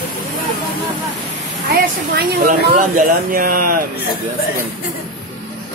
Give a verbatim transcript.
Ayo semuanya ngomong. Pelan-pelan jalannya.